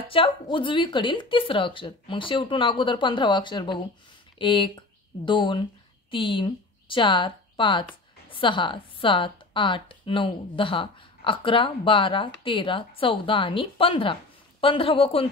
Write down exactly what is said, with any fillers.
च्या उजवीकडील तिसरं अक्षर. मग शेवटून अगोदर पंधरावं अक्षर बघू. एक, दोन, तीन, चार, पाच, सहा, सात, आठ, नऊ, दहा, अकरा, बारा, तेरा, चौदा आणि पंधरा. पंधरावं कोणतं